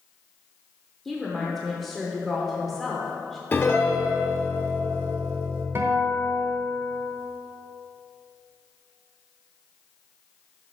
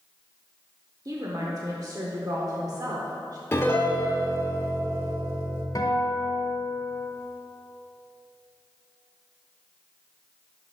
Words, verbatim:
He reminds me of Sir Dugald himself.